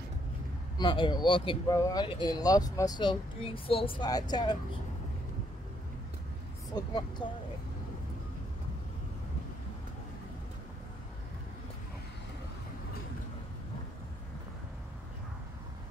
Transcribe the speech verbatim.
I'm out here walking, bro. I done lost myself three, four, five times. Fuck my car.